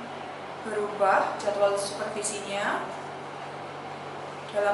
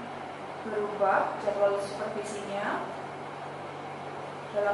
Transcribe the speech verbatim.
berubah jadwal supervisinya.